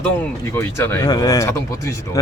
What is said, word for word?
자동 이거 있잖아요. 이거 네. 자동 버튼 시동. 네.